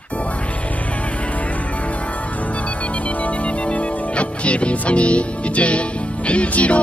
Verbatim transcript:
ケビンさんにいて、エンジロ